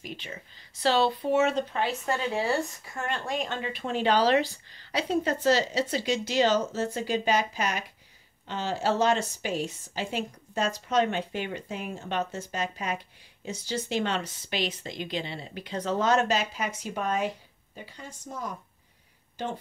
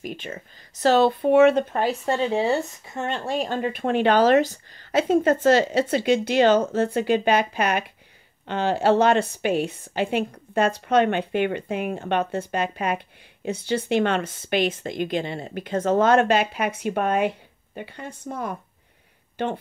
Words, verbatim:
feature. So for the price that it is, currently under twenty dollars, I think that's a it's a good deal. That's a good backpack. Uh, a lot of space. I think that's probably my favorite thing about this backpack is just the amount of space that you get in it, because a lot of backpacks you buy, they're kind of small. Don't